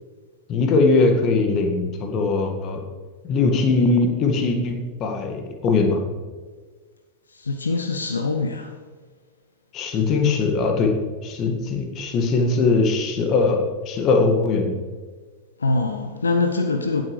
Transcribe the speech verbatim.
你一个月可以领差不多呃六七六七百欧元吧，十斤是十欧元啊。十斤十啊，对，十斤十斤是十二十二欧元。哦，那那这个这个